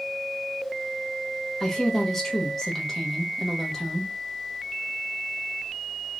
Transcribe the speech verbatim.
I fear that is true, said D'Artagnan, in a low tone.